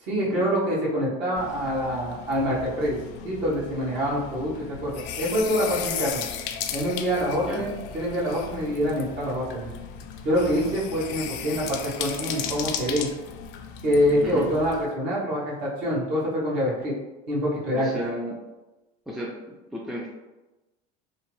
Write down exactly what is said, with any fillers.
Sí, creo lo que se conectaba a la, al marketplace, ¿sí? Donde se manejaban los productos y esas cosas. Después toda la parte interna. Él me envía las órdenes, yo le envía las órdenes y él administra las órdenes. Yo lo que hice fue que me enfoqué en la parte de frontend y cómo se ve. Que este botón a presionar, lo haga esta acción. Todo eso fue con JavaScript y un poquito de Ajax. O sea, o sea, tú te